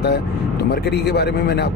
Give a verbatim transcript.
है। तो मरकरी के बारे में मैंने